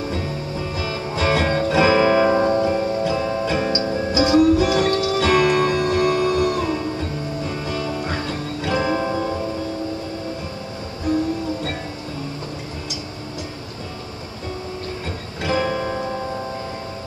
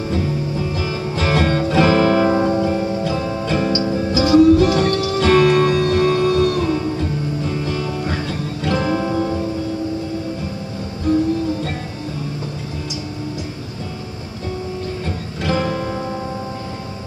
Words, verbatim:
(no speech)